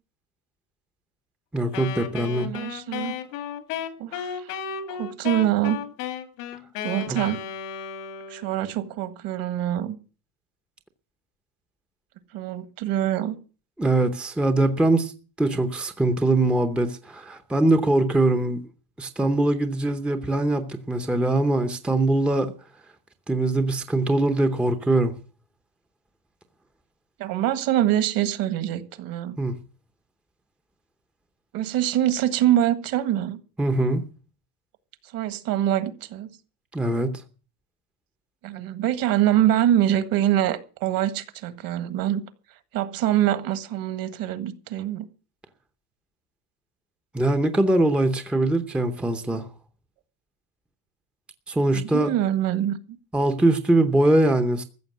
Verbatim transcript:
Yok yok, deprem yok. Başına. Of, korktum ya. Zaten şu ara çok korkuyorum ya. Deprem olup duruyor ya. Evet ya, deprem de çok sıkıntılı bir muhabbet. Ben de korkuyorum. İstanbul'a gideceğiz diye plan yaptık mesela ama İstanbul'da gittiğimizde bir sıkıntı olur diye korkuyorum. Ya ben sana bir de şey söyleyecektim ya. Hı Mesela şimdi saçımı boyatacağım ya. hı. Hı. Sonra İstanbul'a gideceğiz. Evet. Yani belki annem beğenmeyecek ve yine olay çıkacak yani. Ben yapsam mı yapmasam mı diye tereddütteyim ya. Ya ne kadar olay çıkabilir ki en fazla? Sonuçta Bilmiyorum ben de. altı üstü bir boya yani.